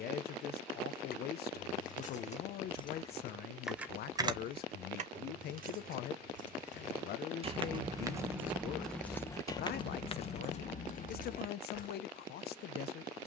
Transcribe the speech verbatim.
The edge of this awful waste was a large white sign with black letters neatly painted upon it, and the letters made these words: "What I'd like," said Dorothy, "is to find some way to cross the desert